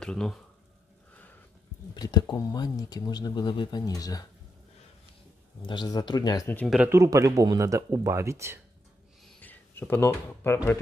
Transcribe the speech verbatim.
Но при таком маннике можно было бы пониже. Даже затрудняюсь. Но температуру по-любому надо убавить, чтобы оно